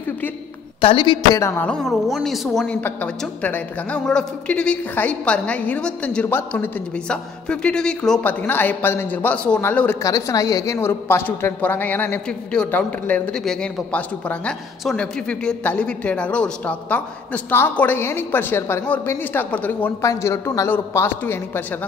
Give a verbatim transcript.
Fifty தழுவி trade ஆனாலும் உங்களோட ஓன் இஸ் ஓன் இம்பாக்டை வச்சும் ட்ரேட் ஆகிட்டு இருக்காங்க. உங்களோட ஃபிஃப்டி டூ வீக் ஹை பாருங்கள் இருபத்தஞ்சு ரூபா தொண்ணூத்தஞ்சு பைசா. ஃபிஃப்டி டூ வீக் லோ பார்த்தீங்கன்னா பதினஞ்சு ரூபா. ஸோ நல்ல ஒரு கரெக்ஷன் ஆகி எகைன் ஒரு பாசிட்டிவ் ட்ரெண்ட் போகிறாங்க. ஏன்னா நிஃப்டி ஃபிஃப்டி ஒரு டவுன் ட்ரெண்டில் இருந்துட்டு இப்போ எகைன் இப்போ பாசிட்டிவ் போகிறாங்க. ஸோ நிஃப்டி ஃபிஃப்டியை தழுவி ட்ரேட் ஆகிற ஒரு ஸ்டாக் தான். இந்த ஸ்டாக்கோட ஏர்னிங் பர் ஷேர் பாருங்கள் ஒரு பென்னி ஸ்டாக் பொறுத்த வரைக்கும் ஒன் பாயிண்ட் ஜீரோ டூ நல்ல ஒரு பாசிட்டிவ் ஏர்னிங் பர் ஷேர் தான்